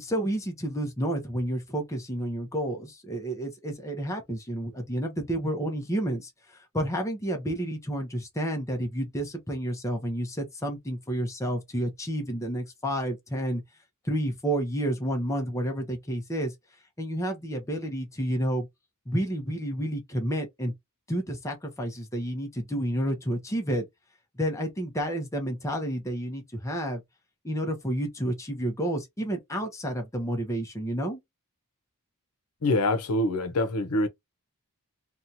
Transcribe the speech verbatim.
so easy to lose north when you're focusing on your goals. It, it's, it's, it happens, you know, at the end of the day, we're only humans. But having the ability to understand that if you discipline yourself and you set something for yourself to achieve in the next five, ten, three, four years, one month, whatever the case is, and you have the ability to, you know, really, really, really commit and do the sacrifices that you need to do in order to achieve it, then I think that is the mentality that you need to have in order for you to achieve your goals, even outside of the motivation, you know? Yeah, absolutely. I definitely agree with